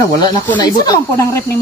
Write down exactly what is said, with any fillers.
Wala na ko naibot. Isa naman po ng rep ni